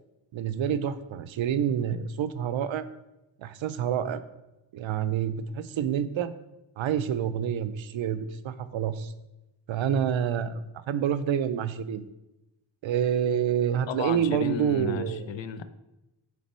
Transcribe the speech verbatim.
بالنسبة لي تحفة. شيرين صوتها رائع، إحساسها رائع، يعني بتحس إن أنت عايش الأغنية مش بتسمعها خلاص. فأنا أحب أروح دايما مع شيرين. إيه طبعا هتلاقيني برضو. شيرين شيرين